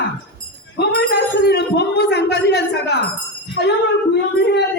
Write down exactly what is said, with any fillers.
법을 다스리는 법무장관이라는 자가 사형을 구형을 해야 돼.